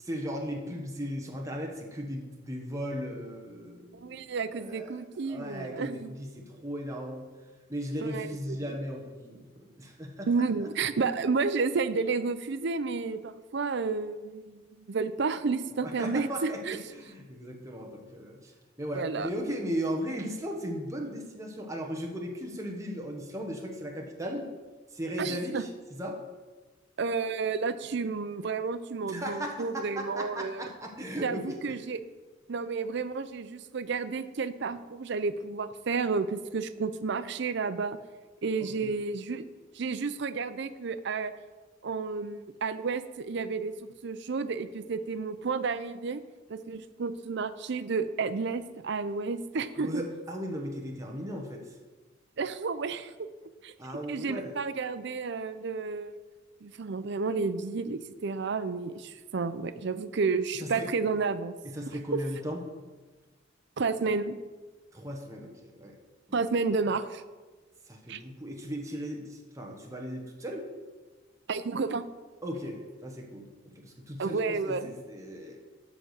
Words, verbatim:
C'est genre les pubs, c'est sur internet, c'est que des des vols, heu Oui, à cause des cookies, heu, ouais, à cause des cookies, c'est trop énervant. Mais je les Ouais. refuse jamais en cookies, donc heu Bah, moi, j'essaye de les refuser, mais parfois, heu, ils veulent pas, les sites internet. Ouais, exactement, donc heu, mais voilà. Mais Voilà. OK, mais en vrai, l'Islande, c'est une bonne destination. Alors, je connais qu'une seule ville en Islande et je crois que c'est la capitale. C'est Reykjavik, c'est ça? Heu, là, tu m vraiment, tu m'en demandes trop, vraiment, heu, j'avoue que OK. j'ai non, mais vraiment, j'ai juste regardé quel parcours j'allais pouvoir faire, heu, parce que je compte marcher là-bas et OK. j'ai ju j'ai juste regardé qu'à en, mmh, à l'ouest, il y avait des sources chaudes et que c'était mon point d'arrivée parce que je compte marcher de est l'est à l'ouest. Ouais, ah oui, non, mais tu es déterminée, en fait. Ouais Ah et j'ai même pas ouais. regardé, heu, le enfin, vraiment les villes et cetera, mais je enfin, ouais, j'avoue que je Et ça suis pas très serait en et avance. ça serait combien de temps? trois semaines. trois semaines, OK, ouais. trois semaines de marche. Ça fait beaucoup et tu vas tirer enfin, tu vas aller toute seule? Avec mon copain. OK, ça c'est cool. OK, parce que toute seule, je Ouais, pense que c'est ouais. c'est